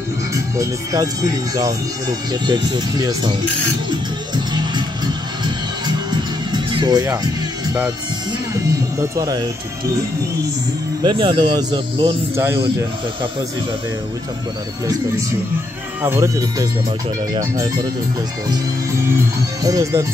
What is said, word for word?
When it starts cooling down, it will get back to a clear sound. So yeah, that's that's what I had to do. Then yeah, there was a blown diode and a capacitor there, which I'm gonna replace very soon. I've already replaced them actually. Yeah, I've already replaced those. Anyways, that's